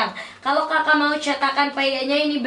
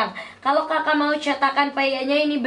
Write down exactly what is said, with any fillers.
Kalau kakak mau cetakan payanya ini